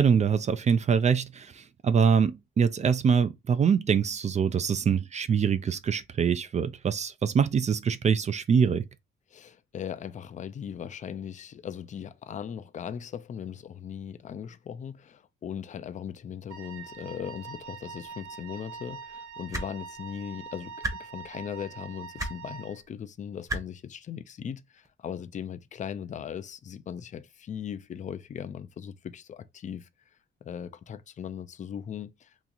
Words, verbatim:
Da hast du auf jeden Fall recht. Aber jetzt erst mal, warum denkst du so, dass es 'n schwieriges Gespräch wird? Was was macht dieses Gespräch so schwierig? Äh, einfach weil die wahrscheinlich also, die ahnen noch gar nichts davon. Wir haben das auch nie angesprochen und halt einfach mit dem Hintergrund, äh, unsere Tochter ist jetzt fünfzehn Monate und wir waren jetzt nie also, k von keiner Seite haben wir uns jetzt 'n Bein ausgerissen, dass man sich jetzt ständig sieht. Aber seitdem halt die Kleine da ist, sieht man sich halt viel, viel häufiger. Man versucht wirklich so aktiv, äh, Kontakt zueinander zu suchen